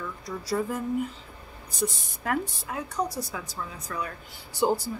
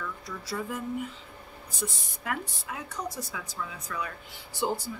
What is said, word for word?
character-driven suspense. I would call it suspense more than a thriller. So ultimately